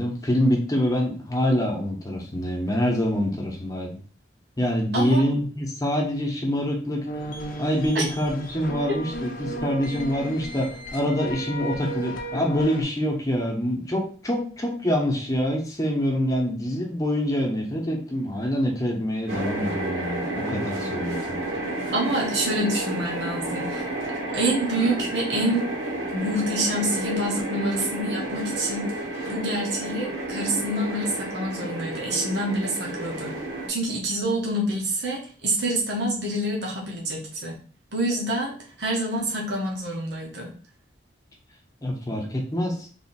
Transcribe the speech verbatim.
Film bitti ve ben hala onun tarafındayım. Ben her zaman onun tarafındaydım. Yani Ama diğerin sadece şımarıklık. Ay benim kardeşim varmış da kız kardeşim varmış da arada eşimle o takılıyor. Ya böyle bir şey yok ya. Çok çok çok yanlış ya. Hiç sevmiyorum yani dizi boyunca nefret ettim. Hala nefret etmeye devam ediyorum yani. O kadar söyleyeyim sana. ama şöyle düşünmen lazım. En büyük ve en muhteşem sihirbazlık numarasını yapmak için bu gerçeği karısından bile saklamak zorundaydı. Eşinden bile sakladı. Çünkü ikiz olduğunu bilse ister istemez birileri daha bilecekti. Bu yüzden her zaman saklamak zorundaydı. Ya fark etmez.